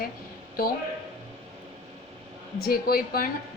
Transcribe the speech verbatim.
તો જે કોઈ પણ